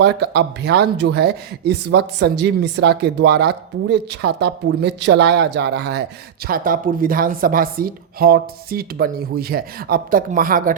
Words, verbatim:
संपर्क अभियान जो है इस वक्त संजीव मिश्रा के द्वारा पूरे छातापुर में चलाया जा रहा है। छातापुर विधानसभा सीट हॉट सीट बनी हुई है। अब तक महागठबंधन